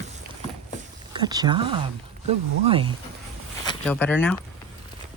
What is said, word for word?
Good job. Good boy. Feel better now?